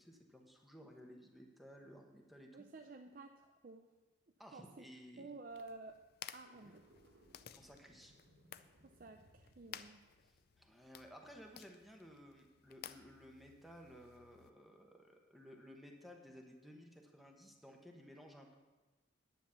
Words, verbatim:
Tu sais, c'est plein de sous-genres. Il y a l'heavy metal, le hard metal et tout. Oui, ça, j'aime pas trop. Ah, quand c'est et... trop euh, hard. Quand ça crie. Quand ça crie, ouais. Ouais, ouais. Après, j'avoue, j'aime bien le, le, le, le métal euh, le, le métal des années deux mille quatre-vingt-dix dans lequel il mélange un